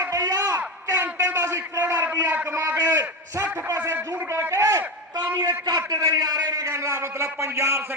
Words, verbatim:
ਰੁਪਈਆ ਘੰਟੇ ਦਾ ਅਸੀਂ ਕਰੋੜਾ ਰੁਪਈਆ ਕਮਾ ਕੇ ਸੱਠ ਪੈਸੇ ਜੂੜ ਪੈ ਕੇ ਤਾਂ ਵੀ ਇਹ ਘੱਟ ਦੇ ਯਾਰੇ ਨੇ ਕਹਿੰਦਾ ਮਤਲਬ ਪੰਜਾਬ